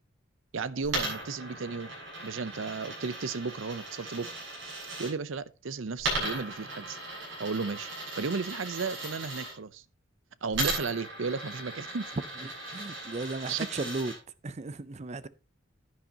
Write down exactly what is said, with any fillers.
يعدّي يوم أقوم متصل بيه تاني يوم، "يا باشا أنت قُلت لي اتصل بكرة أهو، أنا اتصلت بكرة." يقول لي: "يا باشا لأ، اتصل نفس اليوم اللي فيه الحجز." أقول له: "ماشي." فاليوم اللي فيه الحجز ده أكون أنا هناك خلاص، أقوم داخل عليه، يقول لك: "ما فيش مكان." ده ده محتاج شلوت ده محتاج